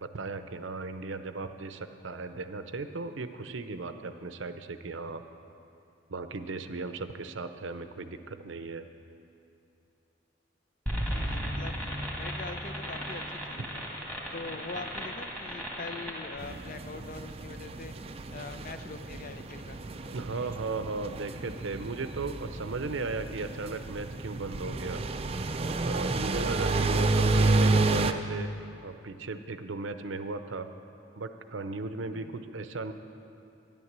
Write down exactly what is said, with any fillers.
बताया कि हाँ इंडिया जवाब दे सकता है, देना चाहिए, तो ये खुशी की बात है अपने साइड से कि हाँ बाकी देश भी हम सबके साथ है, हमें कोई दिक्कत नहीं है। मेरे ख्याल से तो काफ़ी अच्छी चीज़ है। तो वो आपने देखा कि कल ब्लैकआउट और उसकी वजह से मैच रोक दिया गया क्रिकेट का। हाँ हाँ हाँ देखे थे, मुझे तो समझ नहीं आया कि अचानक मैच क्यों बंद हो गया। पीछे एक दो मैच में हुआ था, बट न्यूज़ में भी कुछ ऐसा